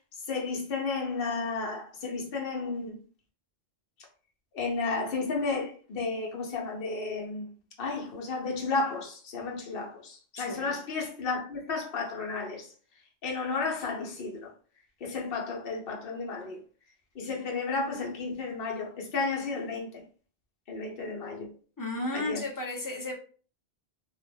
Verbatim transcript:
se visten en, uh, se visten en, en uh, se visten de, de, ¿cómo se llaman? De, ay, ¿cómo se llaman? De chulapos, se llaman chulapos. O sea, son las fiestas, las fiestas patronales en honor a San Isidro, que es el patrón, el patrón de Madrid. Y se celebra pues el quince de mayo. Este año ha sido el veinte, el veinte de mayo. Ah, se parece, se